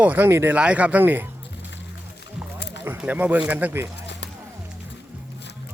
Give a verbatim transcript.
โอ้ทั้งนี้ได้หลายครับทั้งนี้เดี๋ยวมาเบิ่งกันทั้งปี